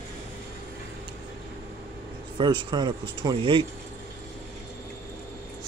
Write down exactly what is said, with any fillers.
First Chronicles twenty-eight.